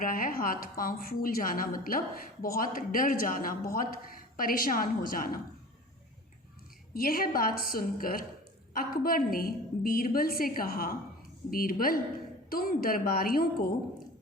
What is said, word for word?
रहा है हाथ पांव फूल जाना, मतलब बहुत डर जाना, बहुत परेशान हो जाना। यह बात सुनकर अकबर ने बीरबल से कहा, बीरबल तुम दरबारियों को